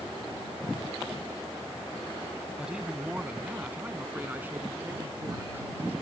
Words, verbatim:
But even more than that, I'm afraid I shall be taken for